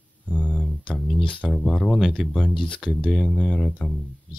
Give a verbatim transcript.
там министр обороны этой бандитской ДНР, там